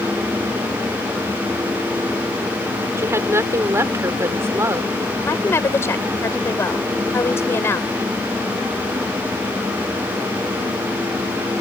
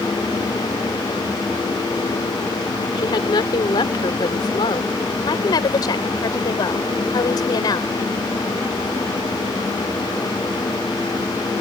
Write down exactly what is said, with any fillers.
She had nothing left her but his love. I remember the check perfectly well, owing to the amount.